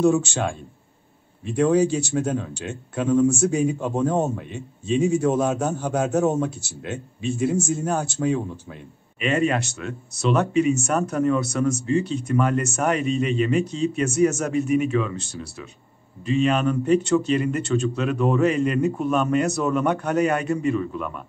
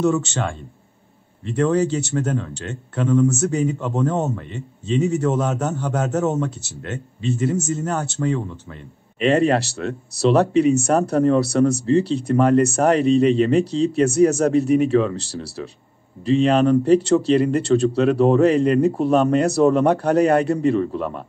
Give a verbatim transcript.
Doruk Şahin. Videoya geçmeden önce kanalımızı beğenip abone olmayı, yeni videolardan haberdar olmak için de bildirim zilini açmayı unutmayın. Eğer yaşlı, solak bir insan tanıyorsanız büyük ihtimalle sağ eliyle yemek yiyip yazı yazabildiğini görmüşsünüzdür. Dünyanın pek çok yerinde çocukları doğru ellerini kullanmaya zorlamak hala yaygın bir uygulama.